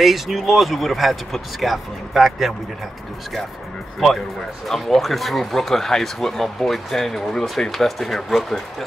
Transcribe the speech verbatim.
Today's new laws, we would have had to put the scaffolding. Back then, we didn't have to do the scaffolding. But I'm walking through Brooklyn Heights with my boy Daniel, a real estate investor here in Brooklyn.